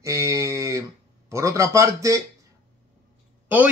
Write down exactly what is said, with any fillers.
Eh, por otra parte, hoy